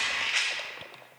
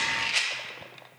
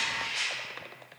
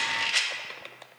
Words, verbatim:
(no speech)